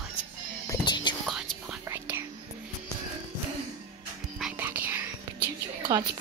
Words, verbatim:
Potential God spot right there. Right back here. Potential God spot.